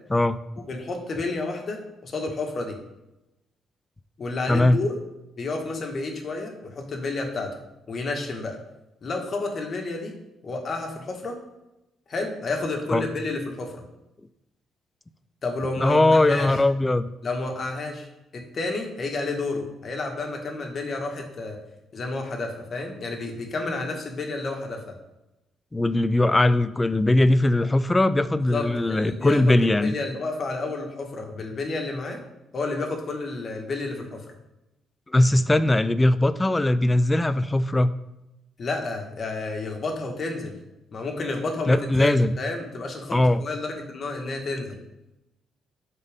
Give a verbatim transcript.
آه. وبنحط بلية واحدة قصاد الحفرة دي. واللي عليه تمام. الدور بيقف مثلا بعيد شوية ويحط البلية بتاعته وينشن بقى. لو خبط البلية دي ووقعها في الحفرة حلو، هياخد كل آه. البلي اللي في الحفرة. طب ولو ما آه يا وقعهاش، نهار أبيض! لو ما وقعهاش التاني هيجي عليه دوره، هيلعب بقى مكان ما البلية راحت آه، زي ما هو حدفها، فاهم؟ يعني بي- بيكمل على نفس البلية اللي هو حدفها. واللي بيوقع الك- البلية دي في الحفرة بياخد بالظبط، اللي ال- كل بيخبط البلية يعني. البلية اللي واقفة على أول الحفرة بالبلية اللي معاه هو اللي بياخد كل ال- البلي اللي في الحفرة. بس استنى، اللي بيخبطها ولا اللي بينزلها في الحفرة؟ لا، آه، يخبطها وتنزل. ما ممكن يخبطها وما لا تنزلش، لازم. فاهم؟ ما تبقاش الخبطة قوية اه. لدرجة إن هو إن هي تنزل.